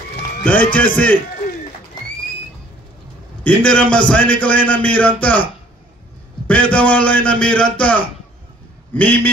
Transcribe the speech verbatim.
దయచేసి ఇందిరమ్మ సైనికులైన మీరంతా, పేదవాళ్ళైన మీరంతా మీ